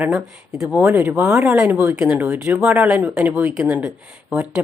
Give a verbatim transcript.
കാരണം ഇതുപോലെ ഒരുപാട് ആൾ അനുഭവിക്കുന്നുണ്ട് ഒരുപാട് ആൾ അനുഭവിക്കുന്നുണ്ട് ഒറ്റ